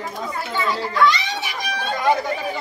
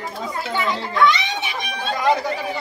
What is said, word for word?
मस्त रहेगा।